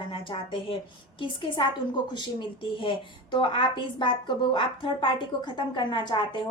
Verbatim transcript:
करना चाहते हैं, किसके साथ उनको खुशी मिलती है। तो आप इस बात को, आप थर्ड पार्टी को ख़त्म करना चाहते हो।